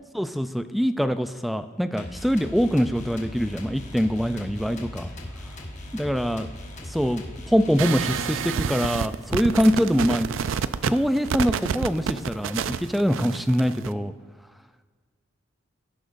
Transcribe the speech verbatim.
そうそうそう、いいからこそさ、なんか人より多くの仕事ができるじゃん、まあ、いってんごばいとかにばいとか。だからそうポンポンポンポン出世していくから、そういう環境でもまあ恭平さんの心を無視したら、まあ、いけちゃうのかもしれないけど、